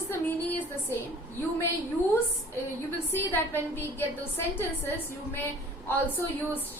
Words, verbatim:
the meaning is the same. You may use, uh, you will see that when we get those sentences, you may also use